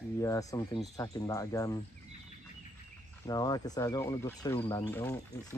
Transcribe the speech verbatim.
Yeah, something's checking that again. Now, like I said, I don't want to go too mental. It's